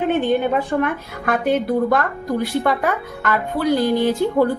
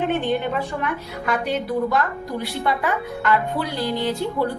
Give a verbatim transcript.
এখানে দিয়ে নেবার সময় হাতে দূর্বা, তুলসী পাতা আর ফুল নিয়ে নিয়েছি, হলুদ